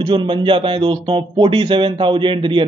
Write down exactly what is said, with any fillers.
zone बन जाता है दोस्तों फोर्टी सेवन थाउजेंड थ्री